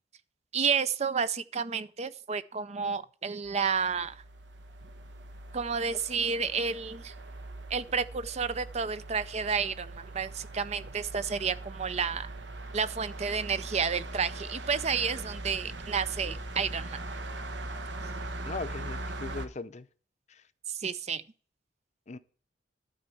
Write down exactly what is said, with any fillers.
Y esto básicamente fue como la, como decir, el, el precursor de todo el traje de Iron Man. Básicamente esta sería como la, la fuente de energía del traje. Y pues ahí es donde nace Iron Man. No, qué, qué interesante. Sí, sí. Mm.